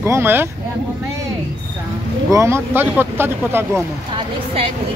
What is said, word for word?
Goma, é? É, a goma é essa. Goma, tá de, tá de quanto a goma? Tá de sete.